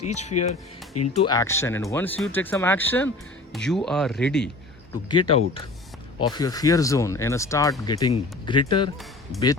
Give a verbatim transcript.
teach fear into action. And once you take some action, you are ready to get out of your fear zone and start getting greater, better.